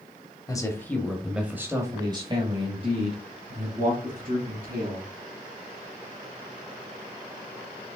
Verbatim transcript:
as if he were of the Mephistopheles family indeed, and had walked with drooping tail.